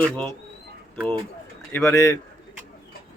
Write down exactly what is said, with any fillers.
হোক। তো এবারে